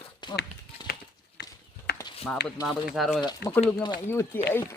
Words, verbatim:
Oh. Maabot, maabot yung saro. Makulog naman. U T I.